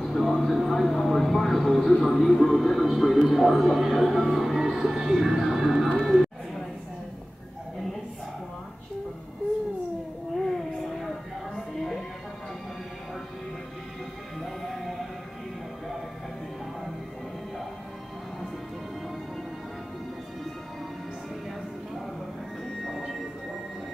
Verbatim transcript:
Dogs and high-powered fire hoses on Negro demonstrators in Birmingham almost six years after nine years. And this watch from